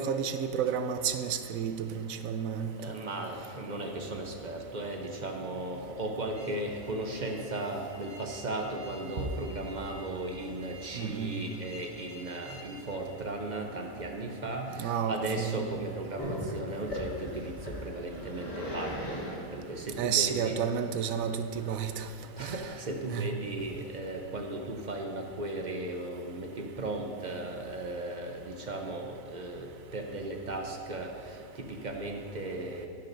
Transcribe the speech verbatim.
codice di programmazione scritto principalmente? Eh, ma non è che sono esperto, eh, diciamo, ho qualche conoscenza del passato quando programmavo in C e in, in Fortran tanti anni fa. Ah, okay. Adesso come programmazione oggetti utilizzo prevalentemente Python, perché se tu eh sì, vedi, attualmente usano tutti Python. Se tu vedi eh, quando tu fai una query o metti un prompt, eh, diciamo, per delle task tipicamente